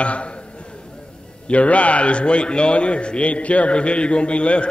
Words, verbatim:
Your ride is waiting on you. If you ain't careful here, you're going to be left